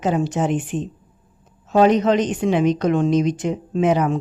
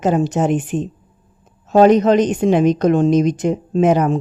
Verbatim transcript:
ਕਰਮਚਾਰੀ ਸੀ। ਹੌਲੀ ਹੌਲੀ ਇਸ ਨਵੀਂ ਕਲੋਨੀ ਵਿੱਚ ਮੈਂ ਰਾਮ